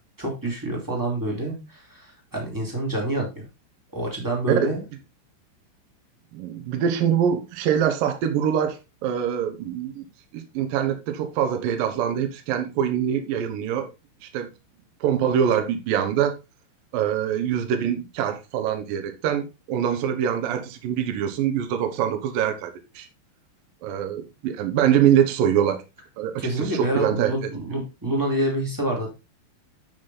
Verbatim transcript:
çok düşüyor falan böyle. Hani insanın canı yanıyor. O açıdan Evet. böyle Bir de şimdi bu şeyler, sahte gurular e, internette çok fazla peydahlandı. Hepsi kendi coin'ini yayınlıyor. İşte pompalıyorlar bir, bir anda. E, yüzde bin kar falan diyerekten. Ondan sonra bir anda ertesi gün bir giriyorsun, yüzde doksan dokuz değer kaybetmiş. E, yani bence milleti soyuyorlar. E, açıkçası kesinlikle çok ya, güven tercih. Luna diye bir hisse vardı.